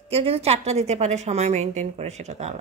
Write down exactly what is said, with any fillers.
কেউ যদি চারটা দিতে পারে সময় মেনটেন করে সেটা তো